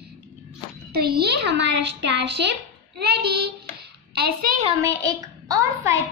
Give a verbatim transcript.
तो ये हमारा स्टार शेप रेडी। ऐसे ही हमें एक और फाइव